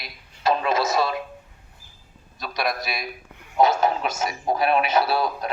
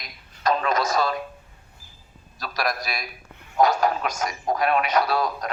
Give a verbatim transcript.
পনেরো বছর যুক্তরাজ্যে অবস্থান করছে। ওখানে উনি শুধু